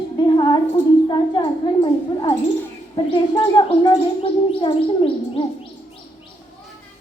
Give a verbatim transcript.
ਬਿਹਾਰ, ਉੜੀਸਾ, ਝਾਰਖੰਡ, ਮਣੀਪੁਰ ਆਦਿ ਪ੍ਰਦੇਸ਼ਾਂ ਜਾਂ ਉਹਨਾਂ ਦੇ ਕੁਝ ਹਿੱਸਿਆਂ ਵਿੱਚ ਮਿਲਦੀ ਹੈ।